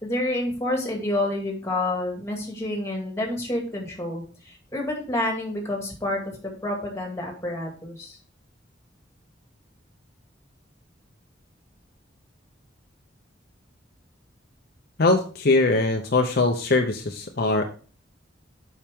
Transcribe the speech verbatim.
They reinforce ideological messaging and demonstrate control. Urban planning becomes part of the propaganda apparatus. Healthcare and social services are